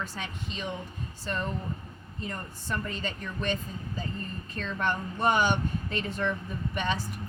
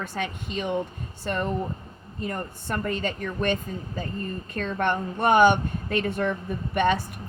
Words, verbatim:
percent healed. So, you know, somebody that you're with and that you care about and love, they deserve the best